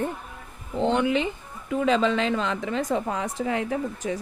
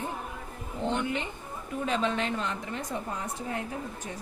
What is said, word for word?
Only two double nine మాత్రమే. So ఫాస్ట్గా అయితే బుక్ చేసి